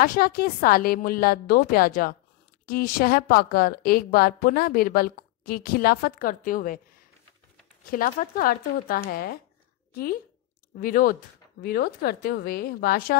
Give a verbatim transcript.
आशा के साले मुल्ला दो प्याजा की शह पाकर एक बार पुनः बीरबल की खिलाफत करते हुए, खिलाफत का अर्थ होता है कि विरोध विरोध करते हुए बादशाह